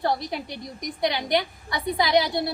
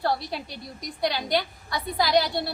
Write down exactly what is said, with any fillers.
ਚੌਵੀ ਘੰਟੇ ਡਿਊਟੀਜ਼ ਤੇ ਰਹਿੰਦੇ ਆ। ਅਸੀਂ ਸਾਰੇ ਅੱਜ